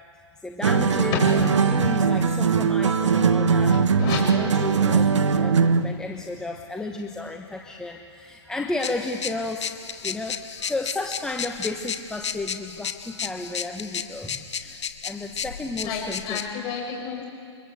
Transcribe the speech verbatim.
So if that's like symptomizing and all that, prevent any sort of allergies or infection, anti-allergy pills, you know. So such kind of basic first aid you've got to carry wherever you go. And the second most like important,